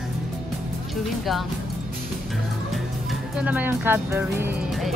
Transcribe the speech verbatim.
chewing gum. Ito naman yung Cadbury. Ay,